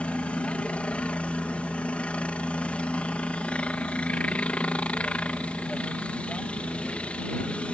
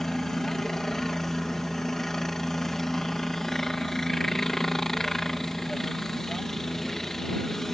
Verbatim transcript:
(no speech)